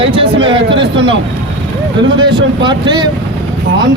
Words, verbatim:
దయచేసి మేము హెచ్చరిస్తున్నాం. తెలుగుదేశం పార్టీ